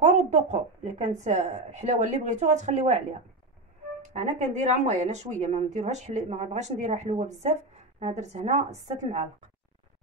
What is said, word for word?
قروا تذوقوا. الا كانت الحلاوه اللي بغيتو غتخليوها عليها. انا كنديرها موينه شويه، ما نديروهاش حلي، ما بغاش نديرها حلوه بزاف. انا درت هنا ستة المعالق.